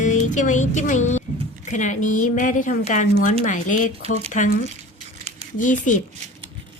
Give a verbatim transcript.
ใช่ไหมใช่ไหมขณะนี้แม่ได้ทำการม้วนหมายเลขครบทั้งยี่สิบ